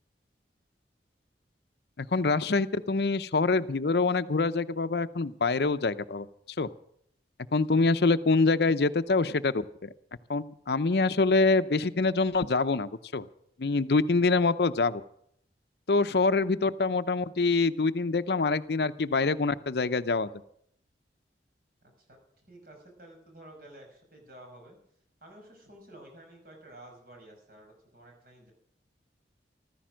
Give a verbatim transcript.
এখন রাজশাহীতে তুমি শহরের ভিতরেও অনেক ঘোরার জায়গা পাবা, এখন বাইরেও জায়গা পাবা, বুঝছো? এখন তুমি আসলে কোন জায়গায় যেতে চাও সেটার উপরে। এখন আমি আসলে বেশি দিনের জন্য যাব না, বুঝছো? আমি দুই তিন দিনের মতো যাব। তো শহরের ভিতরটা মোটামুটি দুই দিন দেখলাম, আরেক দিন আর কি বাইরে কোন একটা জায়গায় যাওয়া যায়। আচ্ছা, ঠিক আছে, তাহলে তো ধরো গেলে একসাথে যাওয়া হবে। আমি অবশ্য শুনছিলাম ওইখানে নাকি কয়েকটা রাজবাড়ি আছে, আর হচ্ছে তোমার একটা নাকি